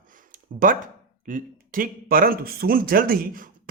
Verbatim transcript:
but ठीक परंतु सून जल्द ही